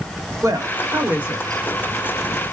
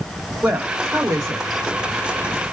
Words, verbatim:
Well, how is it?